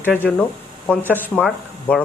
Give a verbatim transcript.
এটার জন্য পঞ্চাশ মার্ক বরাদ্দ